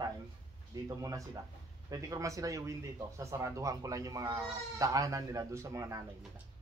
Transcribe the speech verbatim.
time, dito muna sila. Pwede ko naman sila iuwin dito. Sasaraduhan ko lang yung mga daanan nila doon sa mga nanay nila.